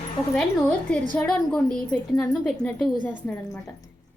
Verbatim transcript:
ఒకవేళ నోరు తెరిచాడు అనుకోండి, పెట్టినన్ను పెట్టినట్టు ఊసేస్తున్నాడు అనమాట.